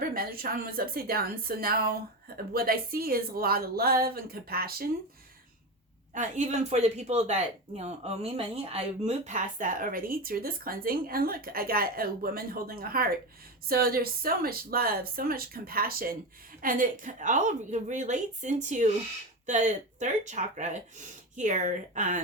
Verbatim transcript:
Metatron was upside down. So now what I see is a lot of love and compassion. Uh, even for the people that, you know, owe me money, I've moved past that already through this cleansing. And look, I got a woman holding a heart. So there's so much love, so much compassion. And it all relates into the third chakra here. Um,